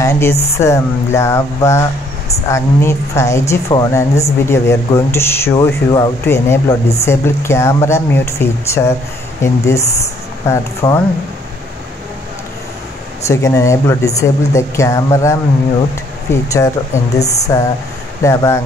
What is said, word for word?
and is um, Lava Agni five G phone, and in this video we are going to show you how to enable or disable camera mute feature in this smartphone. So you can enable or disable the camera mute feature in this uh, Lava